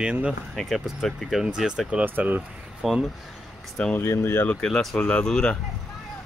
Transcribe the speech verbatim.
Viendo acá pues prácticamente ya está colado hasta el fondo. Estamos viendo ya lo que es la soldadura